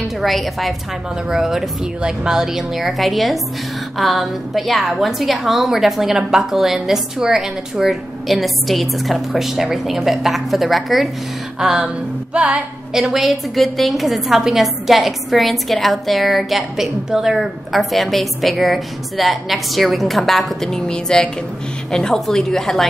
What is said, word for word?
to write, if I have time on the road, a few like melody and lyric ideas. Um, but yeah, once we get home, we're definitely going to buckle in. This tour and the tour in the States has kind of pushed everything a bit back for the record. Um, but in a way, it's a good thing because it's helping us get experience, get out there, get build our, our fan base bigger so that next year we can come back with the new music and, and hopefully do a headline